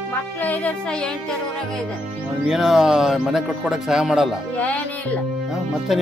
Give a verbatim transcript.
ಮಕ್ಕಳು ಐದಾರು ಸಹ ಎಂಟು ಊರಾಗ ಇದ್ದಾರೆ. ಏನೋ ಮನೆ ಕಟ್ಕೊಡಕ್ ಸಹಾಯ ಮಾಡಲ್ಲ, ಏನಿಲ್ಲ ಮತ್ತೆ